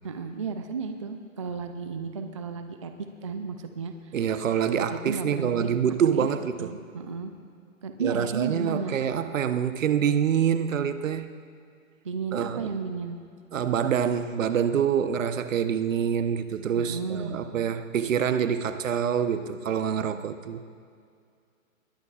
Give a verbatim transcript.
Heeh, iya rasanya itu. Kalau lagi ini kan, kalau lagi epic kan maksudnya, Iya, kalau lagi jadi aktif nggak nih, kalau lagi berbanding butuh aktif, banget gitu. heeh. Kan Ya iya ini rasanya gimana? kayak apa ya, mungkin dingin kali teh. Dingin apa yang Eh, dingin? eh, badan, badan tuh ngerasa kayak dingin gitu. Terus eh, Heeh. apa ya, pikiran jadi kacau gitu kalau nggak ngerokok tuh.